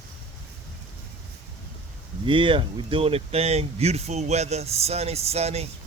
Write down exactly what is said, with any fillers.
Yeah, we're doing a thing. Beautiful weather, sunny, sunny.